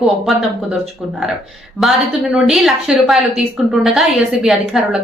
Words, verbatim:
ఒప్పందం కుదుర్చుకున్నారు. బాధితుడి నుండి లక్ష రూపాయలు తీసుకుంటుండగా ఏసీబీ అధికారులకు